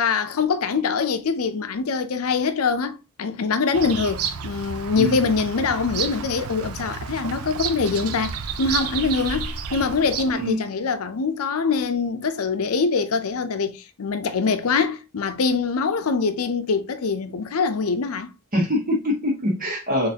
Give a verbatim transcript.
À, không có cản trở gì cái việc mà ảnh chơi chơi hay hết trơn á, ảnh ảnh vẫn cứ đánh bình thường. Uhm, nhiều khi mình nhìn mới đầu không hiểu, mình cứ nghĩ ui làm sao thấy anh đó có, có vấn đề gì không ta, nhưng không, ảnh bình thường á. Nhưng mà vấn đề tim mạch thì Trà nghĩ là vẫn có nên có sự để ý về cơ thể hơn, tại vì mình chạy mệt quá mà tim máu nó không về tim kịp á thì cũng khá là nguy hiểm đó Hải. ờ